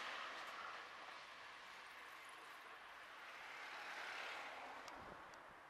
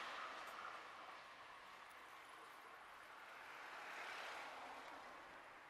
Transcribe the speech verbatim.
(no speech)